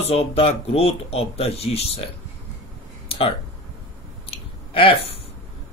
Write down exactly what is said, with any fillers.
of the growth of the yeast cell. Third, F,